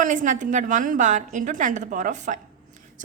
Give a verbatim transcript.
one is nothing but one bar into ten to the power of five.